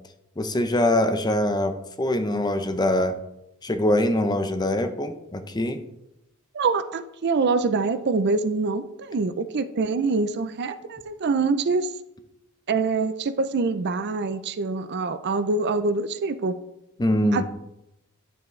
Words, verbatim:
Você já, já foi na loja da... Chegou aí na loja da Apple aqui? Não, aqui a loja da Apple mesmo não tem. O que tem são representantes, é, tipo assim, Byte, algo, algo do tipo. Hum.